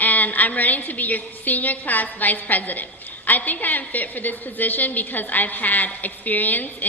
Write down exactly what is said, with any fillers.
and I'm running to be your senior class vice president. I think I am fit for this position because I've had experience in